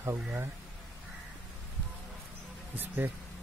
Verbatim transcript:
हुआ है, इस पे